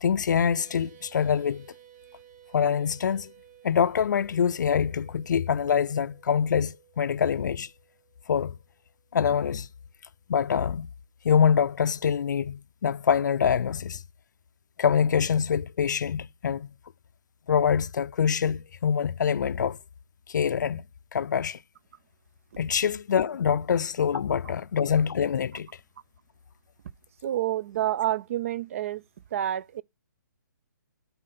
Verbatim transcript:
things A I still struggle with. For an instance, a doctor might use A I to quickly analyze the countless medical image for anomalies, but uh, human doctors still need the final diagnosis, communications with patient, and provides the crucial human element of care and compassion. It shifts the doctor's role but uh, doesn't eliminate it. So the argument is that